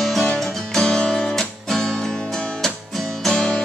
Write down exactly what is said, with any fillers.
(no speech)